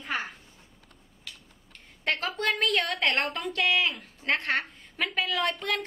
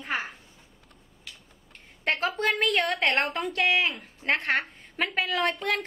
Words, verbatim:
ค่ะแต่ก็เปื้อนไม่เยอะแต่เราต้องแจ้งนะคะมันเป็นรอยเปื้อน